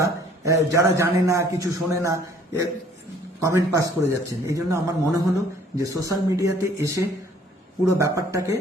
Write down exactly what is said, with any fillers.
যারা জানে না, কিছু শোনে না, কমেন্ট পাস করে যাচ্ছেন। এই জন্য আমার মনে হলো যে সোশ্যাল মিডিয়াতে এসে পুরো ব্যাপারটাকে